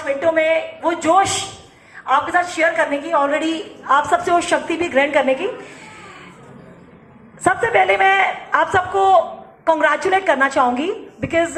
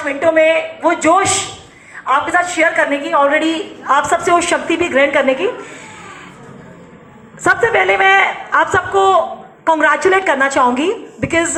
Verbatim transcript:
मिनटों में वो जोश आपके साथ शेयर करने की, ऑलरेडी आप सबसे वो शक्ति भी ग्रहण करने की। सबसे पहले मैं आप सबको कॉन्ग्रेचुलेट करना चाहूंगी बिकॉज